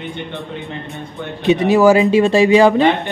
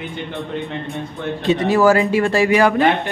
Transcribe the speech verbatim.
Checkup maintenance को। कितनी warranty बताई भैया आपने?